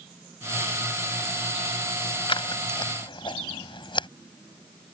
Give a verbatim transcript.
(no speech)